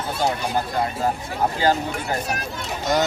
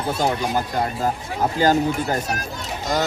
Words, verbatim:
कसा वाटला मागचा अड्डा, आपली अनुभूती काय सांगता?